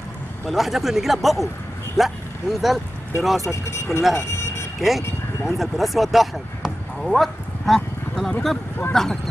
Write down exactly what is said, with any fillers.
ما الواحد ياكل النجيله ببقه، لا انزل براسك كلها. اوكي؟ يبقى انزل براسي وضحك اهوت. ها هطلع ركب ووضح لك.